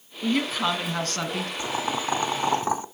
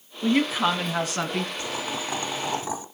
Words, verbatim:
Will you come and have something?